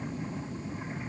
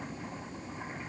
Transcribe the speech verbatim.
(no speech)